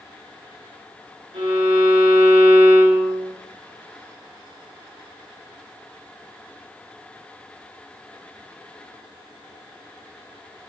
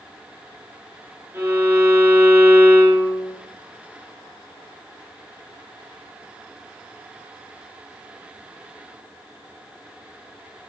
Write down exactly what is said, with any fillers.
(no speech)